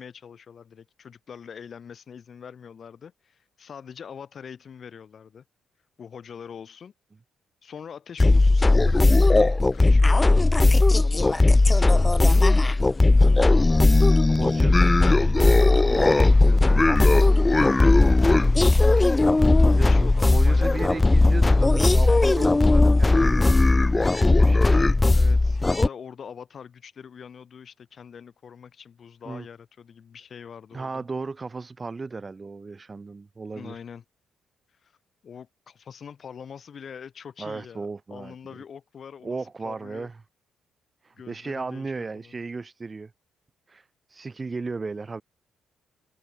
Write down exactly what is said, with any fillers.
çalışıyorlar direkt. Çocuklarla eğlenmesine izin vermiyorlardı. Sadece avatar eğitimi veriyorlardı. Bu hocaları olsun. Sonra ateş ulusu orada avatar güçleri uyanıyordu, işte kendilerini korumak için buzdağı Hı. yaratıyordu gibi bir şey vardı. Ha orada. Doğru, kafası parlıyordu herhalde o yaşandığında. Olabilir. Aynen. O kafasının parlaması bile çok iyi evet, ya. Oh, alnında bir ok var. Ok var ve ve şeyi anlıyor yani, şeyi gösteriyor. Skill geliyor beyler.